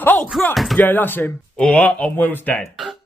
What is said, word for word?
Oh Christ! Yeah, that's him. Alright, I'm Will's dad.